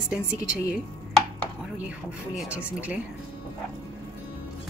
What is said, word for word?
Consistency की चाहिए और ये होपफुली अच्छे से निकले।